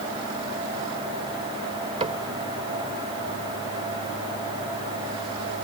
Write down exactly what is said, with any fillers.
(no speech)